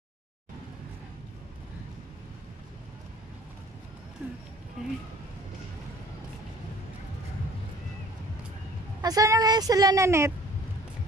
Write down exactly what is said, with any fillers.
Okay. Asan na kaya sila, Nanette?